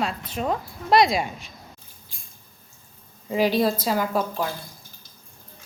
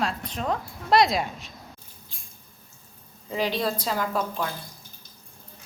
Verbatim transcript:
মাত্র বাজার। রেডি হচ্ছে আমার পপকর্ন।